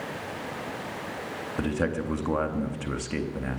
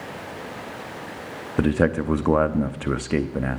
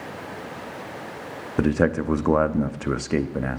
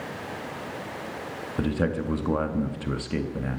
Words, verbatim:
The detective was glad enough to escape and ask